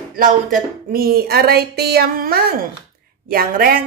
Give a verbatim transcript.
เราจะมีอะไรเตรียมมั่งอย่างแรก